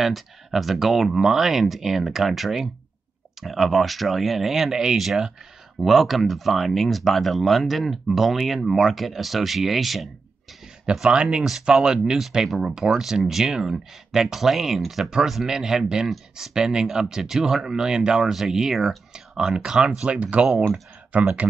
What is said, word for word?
of the gold mined in the country of Australia and Asia welcomed the findings by the London Bullion Market Association. The findings followed newspaper reports in June that claimed the Perth Mint had been spending up to two hundred million dollars a year on conflict gold from a